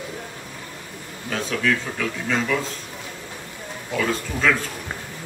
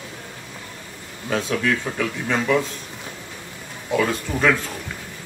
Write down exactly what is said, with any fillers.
मैं सभी faculty members और स्टूडेंट्स को